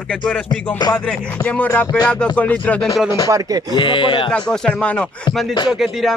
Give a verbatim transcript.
Porque tú eres mi compadre y hemos rapeado con litros dentro de un parque. Yeah. No por otra cosa, hermano. Me han dicho que tiramos